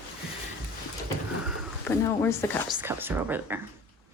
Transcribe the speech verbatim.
But no, where's the cups? Cups are over there.